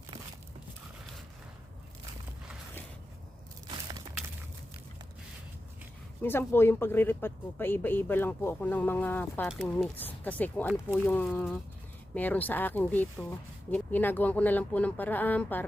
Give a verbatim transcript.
Minsan po yung pagre-repat ko, paiba-iba lang po ako ng mga potting mix. Kasi kung ano po yung meron sa akin dito, ginagawan ko na lang po ng paraan para